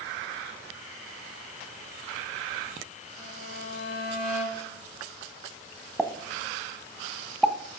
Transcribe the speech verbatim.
(no speech)